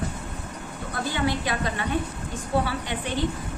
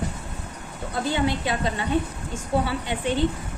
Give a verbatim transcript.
तो अभी हमें क्या करना है, इसको हम ऐसे ही